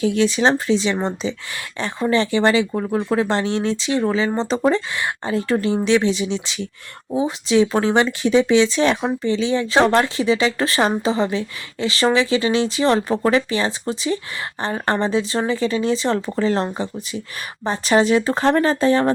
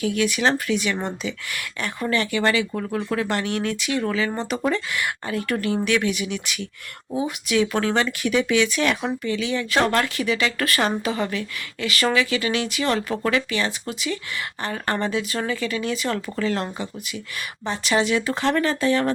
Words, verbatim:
রেখে গিয়েছিলাম ফ্রিজের মধ্যে। এখন একেবারে গোল গোল করে বানিয়ে নিচ্ছি রোলের মতো করে, আর একটু ডিম দিয়ে ভেজে নিচ্ছি। উফ, যে পরিমাণ খিদে পেয়েছে, এখন পেলেই একদম সবার খিদেটা একটু শান্ত হবে। এর সঙ্গে কেটে নিয়েছি অল্প করে পেঁয়াজ কুচি, আর আমাদের জন্য কেটে নিয়েছি অল্প করে লঙ্কা কুচি। বাচ্চারা যেহেতু খাবে না, তাই আমার